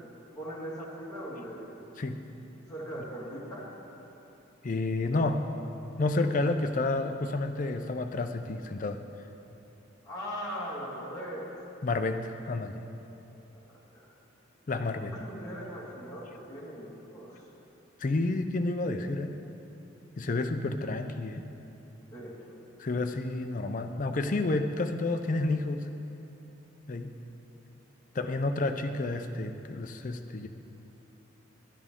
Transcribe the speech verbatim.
ponen esa funda donde Sí. cerca del Carlita. Eh, no, no cerca de la que está, justamente estaba atrás de ti, sentado. Ah, las mujeres. Marbet, ándale. Las Marbet. ¿Cuánto dinero imaginó que tiene mi negocio? Sí, ¿quién iba a decir, eh? Y se ve súper tranqui, eh. Sí. Se ve así normal. Aunque sí, güey, casi todos tienen hijos. Ahí. También otra chica, este, que es este.